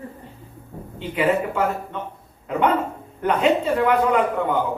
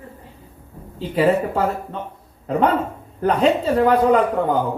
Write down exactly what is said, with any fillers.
¿Y querés que pase? No, hermano, la gente se va sola al trabajo.